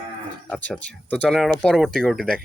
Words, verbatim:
আচ্ছা আচ্ছা, তো চলেন আমরা পরবর্তী গরুটি দেখি।